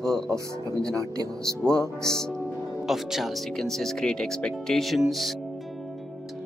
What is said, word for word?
of Rabindranath Tagore's works, of Charles Dickens's Great Expectations,